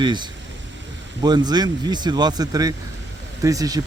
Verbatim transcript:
Бензин двісті двадцять три тисячі